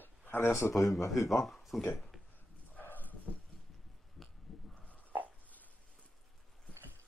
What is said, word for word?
Eller jag sätter på huvudet, huvan funkar.